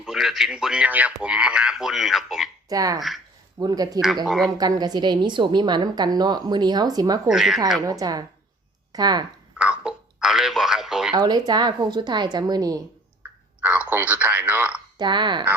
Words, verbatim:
บุญกฐินบุญยังครับผมมหาบุญครับผมจ้าบุญกฐินก็รวมกันก็สิได้มีโศกมีหมาน้ำกันเนาะมื้อนี้เฮาสิมาโค้งสุดท้ายเนาะจ้าค่ะเอาเอาเลยบอกครับผมเอาเลยจ้าโค้งสุดท้ายจ้ามื้อนี้เอาโค้งสุดท้ายเนาะจ้า